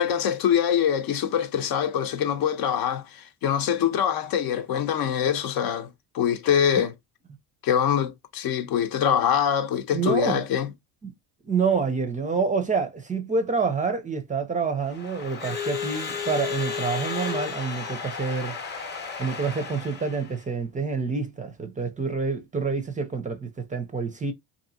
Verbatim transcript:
alcancé a estudiar y llegué aquí súper estresado y por eso es que no pude trabajar. Yo no sé, tú trabajaste ayer, cuéntame de eso, o sea, pudiste, ¿qué onda? Si pudiste trabajar, pudiste estudiar, No, ¿qué? no, ayer yo, o sea, sí pude trabajar y estaba trabajando. Lo que pasa es que aquí, para, en el trabajo normal, a mí me toca hacer, a mí me toca hacer consultas de antecedentes en listas. Entonces tú, re- tú revisas si el contratista está en policía.